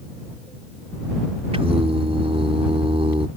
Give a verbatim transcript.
two